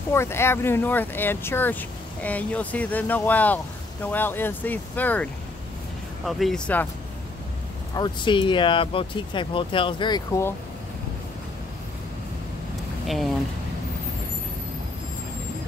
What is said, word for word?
fourth Avenue North and Church, and you'll see the Noel. Noel is the third of these uh, artsy uh, boutique type hotels. Very cool. And